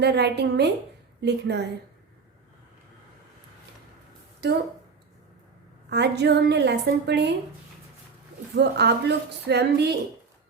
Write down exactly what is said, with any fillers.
Writing में लिखना है। तो आज जो हमने लेसन पढ़े वो आप लोग स्वयं भी